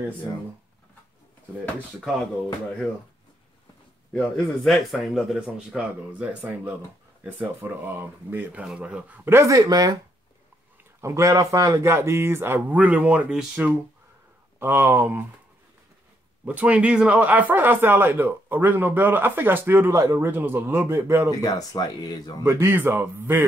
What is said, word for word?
Yeah. To that. It's Chicago's right here. Yeah, it's the exact same leather that's on the Chicago. Exact same leather. Except for the um, mid panels right here. But that's it, man. I'm glad I finally got these. I really wanted this shoe. Um, between these and the, at first I said I like the original better. I think I still do like the originals a little bit better. They got a slight edge on them. But these are very